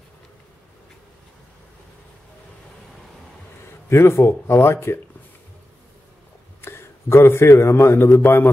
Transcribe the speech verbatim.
Beautiful. I like it. Got a feeling I might end up buying my